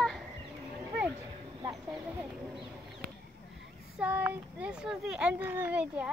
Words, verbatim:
Bridge that's over here. So this was the end of the video.